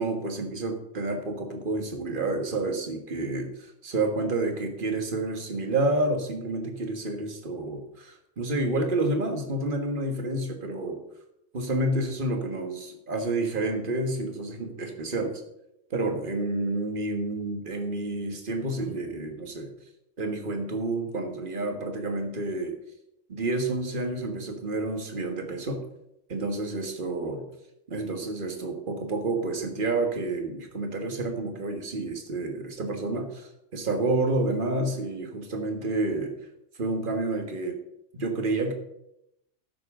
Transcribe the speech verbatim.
No, pues empieza a tener poco a poco inseguridades, ¿sabes? Y que se da cuenta de que quiere ser similar o simplemente quiere ser esto, no sé, igual que los demás, no tener una diferencia, pero justamente es eso lo que nos hace diferentes y nos hace especiales. Pero bueno, en mi, en mis tiempos, eh, no sé, en mi juventud, cuando tenía prácticamente diez once años, empecé a tener un subidón de peso. Entonces esto... Entonces, esto, poco a poco, pues sentía que mis comentarios eran como que, oye, sí, este, esta persona está gordo, demás, y justamente fue un cambio en el que yo creía